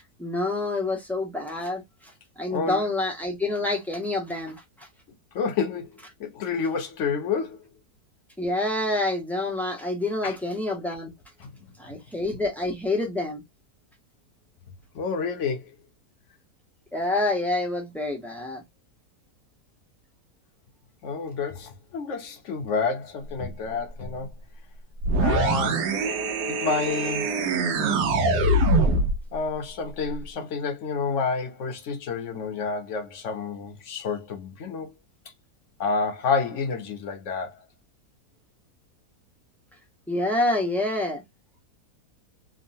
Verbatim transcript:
No, it was so bad. I Oh, don't like. I didn't like any of them. oh, it really was terrible. Yeah, I don't like. I didn't like any of them. I hated. I hated them. Oh, really? Yeah, yeah, it was very bad. Oh, that's that's too bad. Something like that, you know. Uh, it my uh something something that you know my first teacher, you know, yeah, they have some sort of you know uh high energies like that. Yeah, yeah.